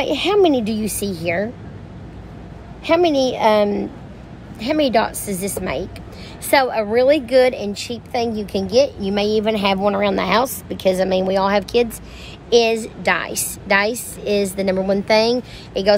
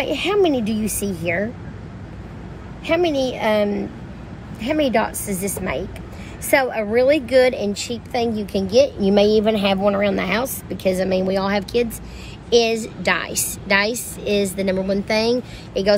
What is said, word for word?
How many do you see here? How many, um, how many dots does this make? So a really good and cheap thing you can get, you may even have one around the house because, I mean, we all have kids, is dice. Dice is the number one thing. It goes